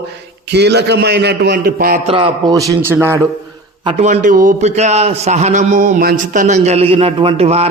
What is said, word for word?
కీలకమైనటువంటి పాత్ర పోషించినాడు. అటువంటి ఓపిక, సహనము, మంచితనం కలిగినటువంటి వారు